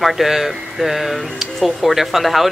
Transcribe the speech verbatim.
maar de, de volgorde van de houding.